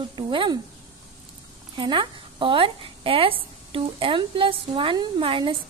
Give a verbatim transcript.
to M है ना, और S to M plus one minus